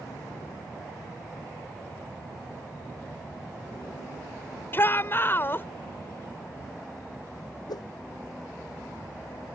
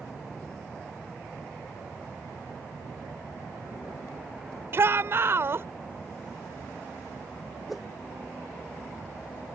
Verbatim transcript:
Come on!